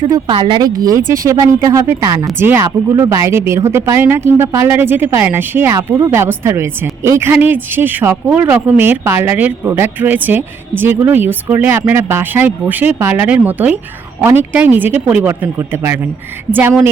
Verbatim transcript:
শুধু পার্লারে গিয়েই যে সেবা নিতে হবে তা না, যে আপুগুলো বাইরে বের হতে পারে না কিংবা পার্লারে যেতে পারে না সেই আপুরও ব্যবস্থা রয়েছে। এইখানে সেই সকল রকমের পার্লারের প্রোডাক্ট রয়েছে যেগুলো ইউজ করলে আপনারা বাসায় বসে পার্লারের মতোই অনেকটাই নিজেকে পরিবর্তন করতে পারবেন। যেমন